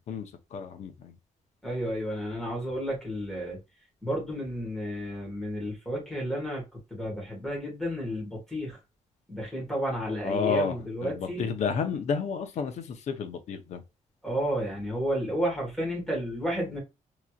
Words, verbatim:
تكون مسكرة أهم حاجة. ايوه ايوه، انا انا عاوز اقول لك ال... برضو من من الفواكه اللي انا كنت ب- بحبها جدا البطيخ. داخلين طبعا على ايام اه البطيخ دلوقتي. ده هم ده هو اصلا اساس الصيف البطيخ ده. اه يعني هو ال... هو حرفيا انت الواحد